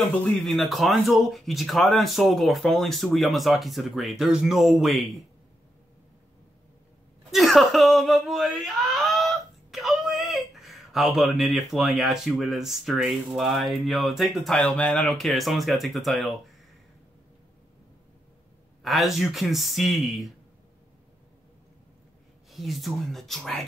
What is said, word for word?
believing that Konzo, Hijikata, and Sogo are following Suwa Yamazaki to the grave. There's no way. Oh, my boy. Ah, going. How about an idiot flying at you with a straight line? Yo, take the title, man. I don't care. Someone's got to take the title. As you can see, he's doing the Dragon